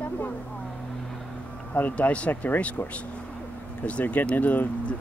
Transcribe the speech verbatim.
how to dissect a race course, because they're getting into the